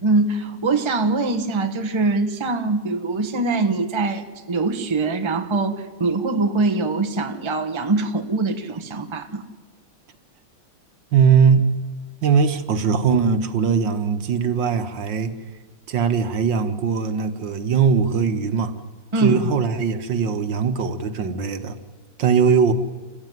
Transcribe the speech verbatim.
嗯，我想问一下，就是像比如现在你在留学，然后你会不会有想要养宠物的这种想法呢？嗯，因为小时候呢，除了养鸡之外，还家里还养过那个鹦鹉和鱼嘛。至于后嗯来也是有养狗的准备的，但由于我